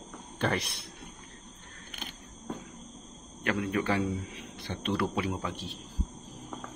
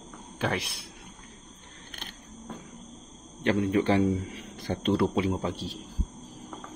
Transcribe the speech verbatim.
Guys, jam menunjukkan satu dua puluh lima pagi.